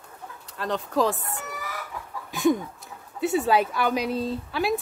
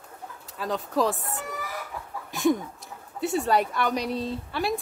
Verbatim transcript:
And of course, this is like how many how many